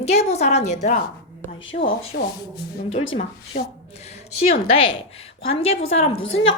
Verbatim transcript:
관계부사란 얘들아 아 쉬워 쉬워 너무 쫄지마 쉬워 쉬운데 관계부사란 무슨 역